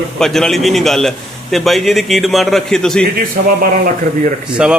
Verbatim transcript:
ਭੱਜਣ ਵਾਲੀ ਵੀ ਨਹੀਂ ਗੱਲ। ਤੇ ਬਾਈ ਜੀ ਇਹਦੀ ਕੀ ਡਿਮਾਂਡ ਰੱਖੀ ਤੁਸੀਂ? ਜੀ ਸਵਾ ਬਾਰਾਂ ਲੱਖ ਰੁਪਏ ਰੱਖੀ। ਸਵਾ